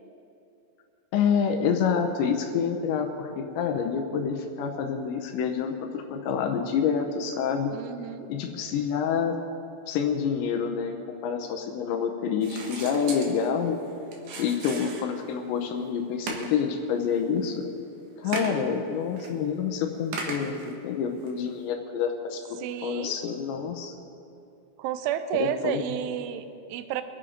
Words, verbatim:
É, exato, isso que eu ia entrar, porque, cara, ia poder ficar fazendo isso, viajando pra tudo quanto é lado direto, sabe. Uhum. E, tipo, se já sem dinheiro, né, em comparação, se ganhar na loteria, tipo, já é legal, e que eu quando eu fiquei no hostel no Rio, conheci muita gente que fazia isso, cara, Sim. nossa, imagina você com com entendeu, com dinheiro, precisar ficar se preocupando Sim. assim, nossa. Com certeza, Então e e pra